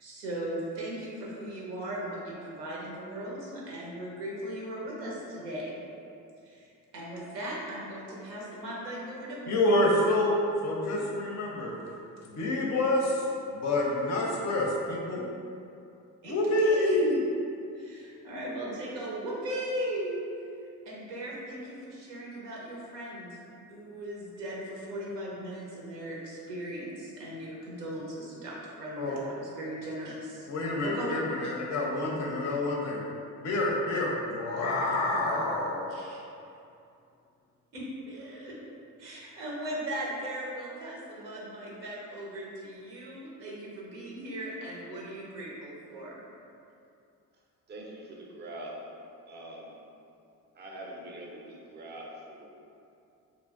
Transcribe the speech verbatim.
So, thank you for who you are and what you provide in the world, and we're grateful you are with us today. And with that, I'm going to pass the mic back over to You are so, so just remember, be blessed, but not stressed, people. Whoopee! All right, we'll take a whoopee! And Bear, thank you for sharing about your friend who is dead for forty-five minutes and their experience, and your condolences to Doctor Brotherman. Oh. That was very generous. Wait a minute, wait a minute. I got one thing, I got one thing. Beer, beer. Wow. And with that, Bear, we'll pass the mud mic back over to you. Thank you for being here, and what are you grateful for? Thank you for the growl. Um, I haven't been able to